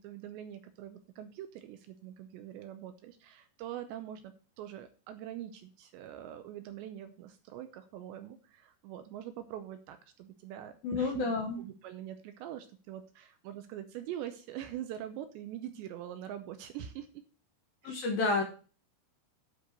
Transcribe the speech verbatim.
то уведомление, которое вот на компьютере, если ты на компьютере работаешь, то там можно тоже ограничить э, уведомления в настройках, по-моему. Вот, можно попробовать так, чтобы тебя ну, да. буквально не отвлекало, чтобы ты вот, можно сказать, садилась за работу и медитировала на работе. Слушай, да.